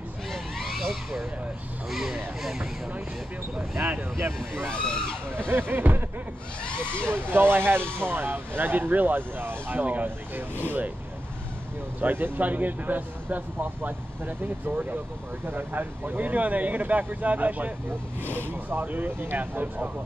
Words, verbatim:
Elsewhere, but oh yeah, that's definitely right. That's all I had in time, and I didn't realize it until too late. So I did try to get it the best, best possible life, but I think it's already because I've had it. What are you doing there? You gonna backwards out that shit?